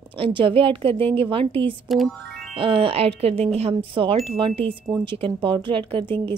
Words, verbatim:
जवे ऐड कर देंगे वन टीस्पून, ऐड कर देंगे हम salt one teaspoon, chicken powder add कर देंगे